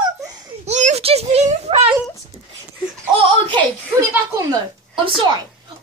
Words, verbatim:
You've just been pranked. Oh, okay. Put it back on though. I'm sorry.